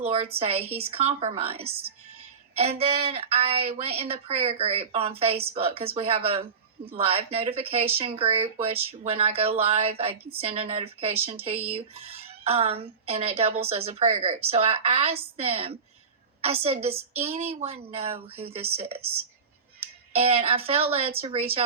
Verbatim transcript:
Lord say he's compromised. And then I went in the prayer group on Facebook because we have a live notification group, which when I go live, I send a notification to you, um, and it doubles as a prayer group. So I asked them, I said, does anyone know who this is? And I felt led to reach out